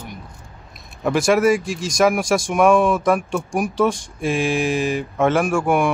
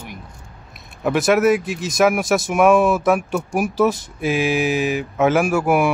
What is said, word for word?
A pesar de que quizás no se ha sumado tantos puntos, eh, hablando con